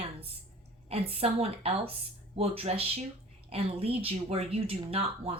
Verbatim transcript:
hands, and someone else will dress you and lead you where you do not want